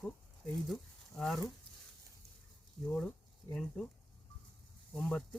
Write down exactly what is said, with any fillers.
ಐದು ಆರು ಏಳು ಎಂಟು ಒಂಬತ್ತು